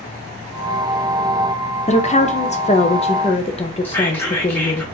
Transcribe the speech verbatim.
But her countenance fell when she heard that Doctor Summs had been admitted.